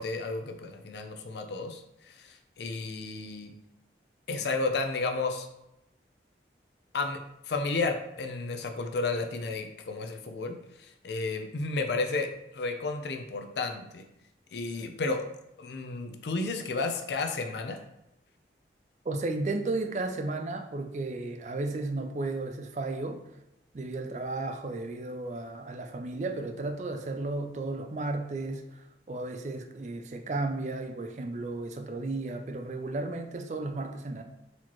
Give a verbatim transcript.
algo que pues al final nos suma a todos. Y es algo tan, digamos, familiar en nuestra cultura latina de como es el fútbol. Eh, me parece recontra importante. Y, pero, mm, tú dices que vas cada semana. O sea, intento ir cada semana porque a veces no puedo, a veces fallo, debido al trabajo, debido a, a la familia, pero trato de hacerlo todos los martes o a veces eh, se cambia y por ejemplo es otro día, pero regularmente es todos los martes en la,